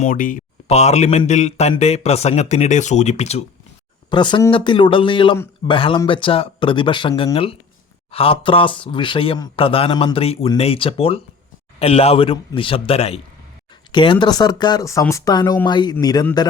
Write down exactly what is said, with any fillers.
മോഡി പാർലമെന്റിൽ തൻ്റെ പ്രസംഗത്തിനിടെ സൂചിപ്പിച്ചു. പ്രസംഗത്തിലുടനീളം ബഹളം വെച്ച പ്രതിപക്ഷാംഗങ്ങൾ ഹാത്രാസ് വിഷയം പ്രധാനമന്ത്രി ഉന്നയിച്ചപ്പോൾ എല്ലാവരും നിശബ്ദരായി. കേന്ദ്ര സർക്കാർ സംസ്ഥാനവുമായി നിരന്തരം